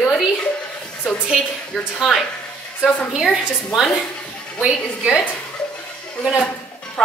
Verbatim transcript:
So take your time. So from here, just one weight is good. We're gonna